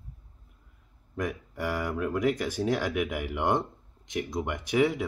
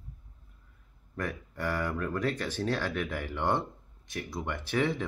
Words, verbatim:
Baik, uh, budak-budak kat sini ada dialog. Cikgu baca dan